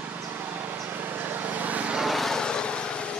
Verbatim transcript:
(no speech)